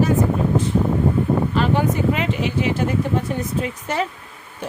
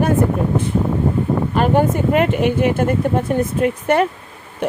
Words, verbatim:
আরগান secret আরগান secret এই যে এটা দেখতে পাচ্ছেন স্ট্রিক্সের, তো